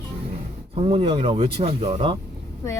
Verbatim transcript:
상문이 형이랑 왜 친한 줄 알아? 왜요?